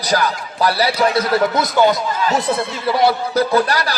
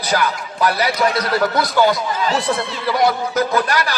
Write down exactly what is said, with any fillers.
Siya, palengke, bustos, bustos sa tingin ng ball, Tukunana.